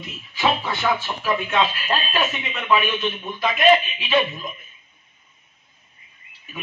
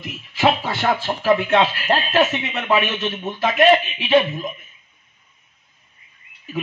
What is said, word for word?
सबका साथ सबका विकास একটা সিপিএমের বাড়িও যদি ভুল থাকে এটাও ভুল হবে।